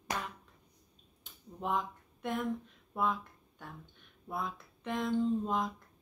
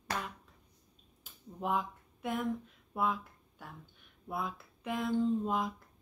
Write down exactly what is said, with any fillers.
walk, walk them, walk them, walk them, walk